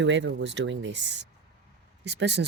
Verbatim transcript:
whoever was doing this. This person's